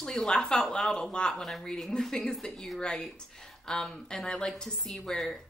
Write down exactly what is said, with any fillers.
laugh out loud a lot when I'm reading the things that you write. Um, and I like to see where